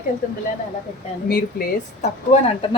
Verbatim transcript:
వెళ్తుందిలే అలా పెట్టాను. మీరు ప్లేస్ తక్కువ అని అంటున్నారు.